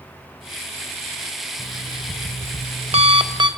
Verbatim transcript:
(no speech)